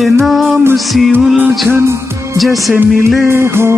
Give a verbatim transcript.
नाम सी उलझन जैसे मिले हो